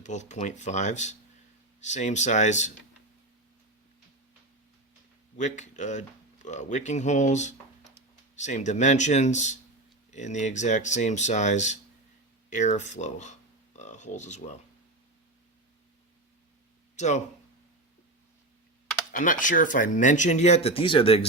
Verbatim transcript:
both point fives. Same size wick, uh, uh, wicking holes, same dimensions, in the exact same size airflow uh, holes as well. So, I'm not sure if I mentioned yet that these are the exact